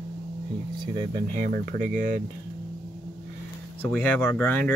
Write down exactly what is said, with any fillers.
You can see they've been hammered pretty good. So we have our grinder.